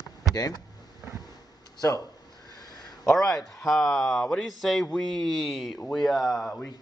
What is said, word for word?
Okay. So, all right. Uh, what do you say we we uh, we